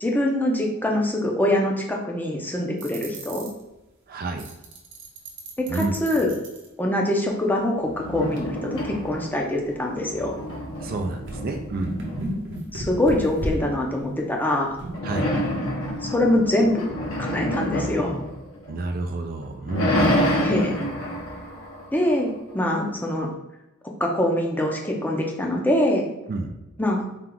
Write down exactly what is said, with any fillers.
自分の実家のすぐ親の近くに住んでくれる人はい。で、かうん。つ同じ職場の国家公務員の人と結婚したいって言ってたんですよ。そうなんですね。うん。すごい条件だなと思ってたら、はい。それも全部叶えたんですよ。なるほど。うん。で、で、まあ、その国家公務員同士結婚できたので、うん。まあ、